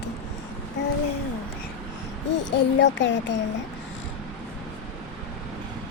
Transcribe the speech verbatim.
ഈ yellow colour